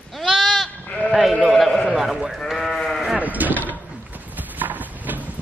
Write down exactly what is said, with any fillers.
I know that was a lot of work.